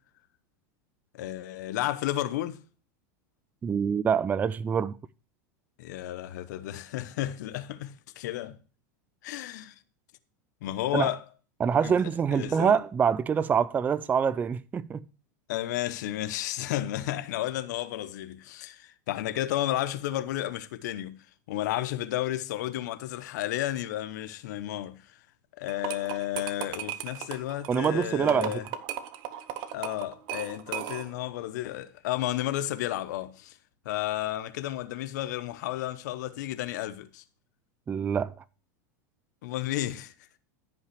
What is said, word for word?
آه لعب في ليفربول. لا، ما لعبش في ليفربول. يا لا هت- لا كده. ما انا هو انا حاسس ان انت سهلتها اسم. بعد كده صعبتها، بدأت صعبها تاني. آه، ماشي ماشي استنى. احنا قلنا ان هو برازيلي، فاحنا كده طبعا ما لعبش في ليفربول يبقى مش كوتينيو، وما لعبش في الدوري السعودي ومعتزل حاليا يبقى مش نيمار. آه وفي نفس الوقت ونيمار لسه بيلعب على اه, فكرة. آه آه، انت قلت لي ان هو برازيلي. اه ما هو نيمار لسه بيلعب اه. فانا كده ما قداميش بقى غير محاولة ان شاء الله تيجي داني الفيش. لا. امال مين؟